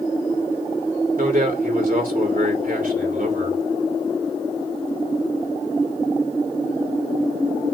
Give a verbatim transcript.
No doubt he was also a very passionate lover.